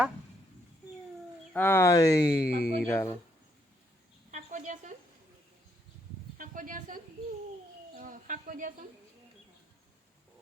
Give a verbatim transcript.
Airal. Aku diasun. Aku diasun. Oh, aku diasun.